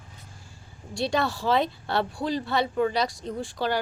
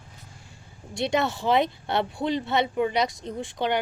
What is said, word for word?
যেটা হয় ভুলভাল প্রোডাক্টস ইউজ করার